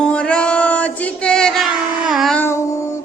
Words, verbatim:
મોર ચિતરાઉ